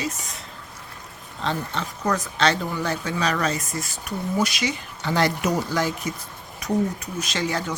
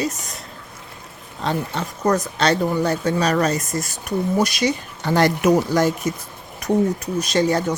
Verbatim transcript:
And of course I don't like when my rice is too mushy, and I don't like it too too shelly. I just